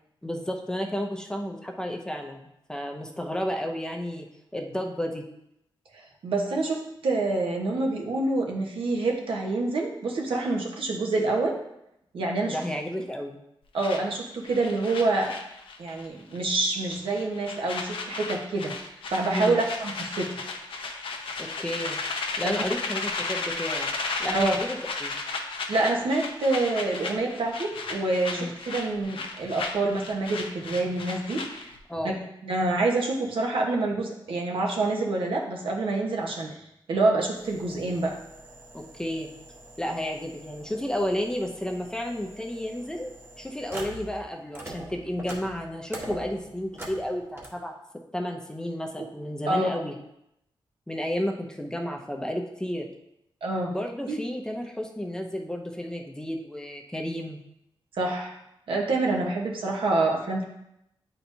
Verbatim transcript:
بالظبط، وانا كمان مش فاهمه بيضحكوا على ايه فعلا، فمستغربه قوي يعني الضجه دي. بس انا شفت آه، ان هما بيقولوا ان في هيبتا هينزل. بصي بصراحه انا ما شفتش الجزء الاول، يعني انا ده شفت. هيعجبك قوي. اه انا شفته كده ان هو يعني مش مش زي الناس، او شفت حتت كده، فبحاول امم. افهم قصته. اوكي. لا انا قريت كمان الكتاب بتاعه. لا اه هيعجبك قوي. لا انا سمعت آه، الاغنيه بتاعته، وشفت كده ان الابطال مثلا ماجد الكدواني الناس دي. اه. لكن آه، عايزه اشوفه بصراحه قبل ما الجزء، يعني ما اعرفش هو نزل ولا لا، بس قبل ما ينزل عشان اللي هو ابقى شفت الجزئين بقى. اوكي. لا هيعجبك يعني، شوفي الاولاني بس لما فعلا التاني ينزل شوفي الاولاني بقى قبله عشان تبقي مجمعه. انا شفته بقالي سنين كتير قوي، بتاع سبع ثمان سنين مثلا، من زمان اه قوي، من ايام ما كنت في الجامعه، فبقاله كتير. اه برضو في تامر حسني منزل برضو فيلم جديد، وكريم. صح. آه، تامر انا بحب بصراحه افلام